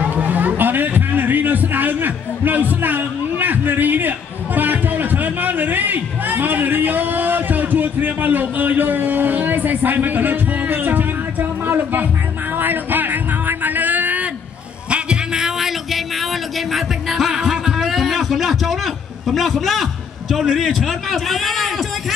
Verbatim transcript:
ở đây khang này đi nó sẽ đào nè nó sẽ đào nè này đi nè và cho là chơi mau này đi mau này đi vô chơi chua kia ba lục ơi vô ai mà cả nó cho cho mau lục dây mau mau ai lục dây mau mau ai mà lên lục dây mau ai lục dây mau lục dây mau Việt Nam mau cầm lo cầm lo châu đó cầm lo cầm lo châu này đi chơi mau mau